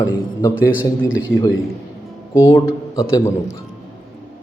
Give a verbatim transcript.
ਕਹਾਣੀ ਨਵਤੇਜ ਸਿੰਘ ਦੀ ਲਿਖੀ ਹੋਈ ਕੋਟ ਅਤੇ ਮਨੁੱਖ।